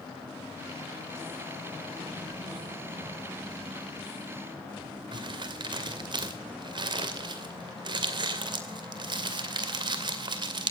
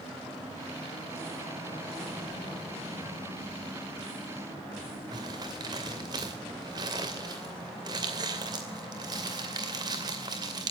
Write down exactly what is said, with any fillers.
(no speech)